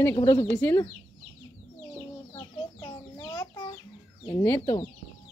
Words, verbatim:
¿Quién compró su piscina? Mi papi, el neto. ¿El neto?